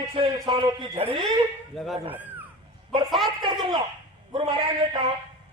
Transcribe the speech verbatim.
से इंसानों की झड़ी लगा दूंगा, बरसात कर दूंगा। गुरु महाराज ने कहा